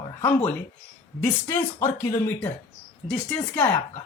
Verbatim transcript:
और हम बोले डिस्टेंस और किलोमीटर। डिस्टेंस क्या है आपका,